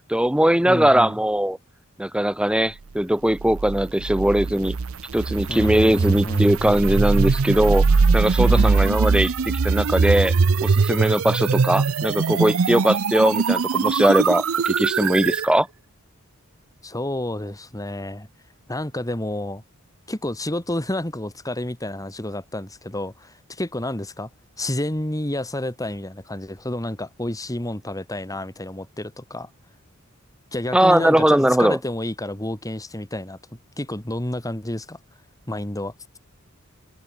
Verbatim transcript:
と思いながらも、うん、なかなかね、どこ行こうかなって絞れずに、一つに決めれずにっていう感じなんですけど、なんかソータさんが今まで行ってきた中で、おすすめの場所とか、なんかここ行ってよかったよ、みたいなとこもしあればお聞きしてもいいですか？そうですね。なんかでも、結構仕事でなんかお疲れみたいな話があったんですけど、結構何ですか？自然に癒されたいみたいな感じで、それともなんか美味しいもの食べたいなみたいに思ってるとか、逆になんかちょっと疲れてもいいから冒険してみたいなと、結構どんな感じですか？マインドは。